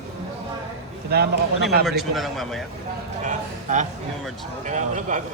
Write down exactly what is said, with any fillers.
Sinama ko na. Ano yung merge mo na lang mamaya? Ha? Ha? Yung merge mo? Kaya ano bago?